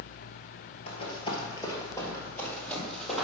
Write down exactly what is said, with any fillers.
(no speech)